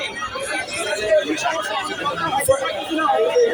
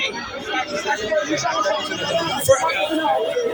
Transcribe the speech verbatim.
For